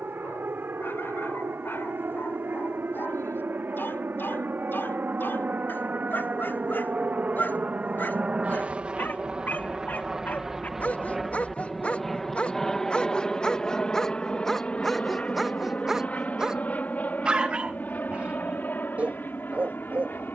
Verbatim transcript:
(no speech)